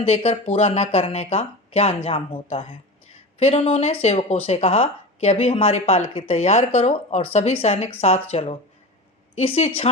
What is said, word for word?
देकर पूरा न करने का क्या अंजाम होता है। फिर उन्होंने सेवकों से कहा कि अभी हमारी पालकी तैयार करो और सभी सैनिक साथ चलो। इसी क्षण